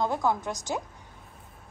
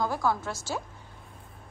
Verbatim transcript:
হবে কন্ট্রাস্টে।